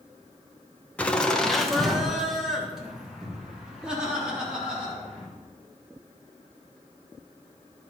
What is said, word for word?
(no speech)